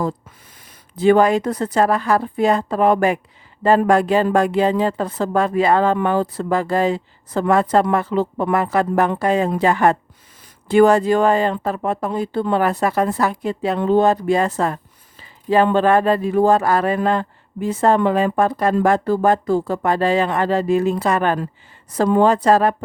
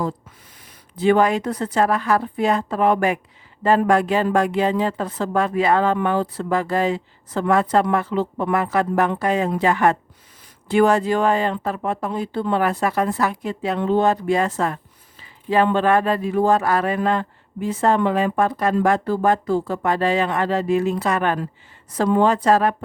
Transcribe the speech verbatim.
Jiwa itu secara harfiah terobek dan bagian-bagiannya tersebar di alam maut sebagai semacam makhluk pemakan bangkai yang jahat. Jiwa-jiwa yang terpotong itu merasakan sakit yang luar biasa. Yang berada di luar arena bisa melemparkan batu-batu kepada yang ada di lingkaran. Semua cara